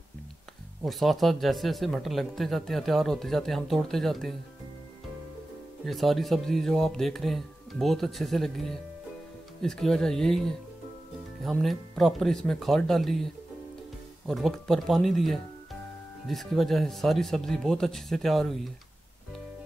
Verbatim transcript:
और साथ साथ जैसे जैसे मटर लगते जाते हैं, तैयार होते जाते हैं, हम तोड़ते जाते हैं। ये सारी सब्ज़ी जो आप देख रहे हैं बहुत अच्छे से लगी है। इसकी वजह यही है कि हमने प्रॉपर इसमें खाद डाली है और वक्त पर पानी दिया है, जिसकी वजह से सारी सब्ज़ी बहुत अच्छे से तैयार हुई है।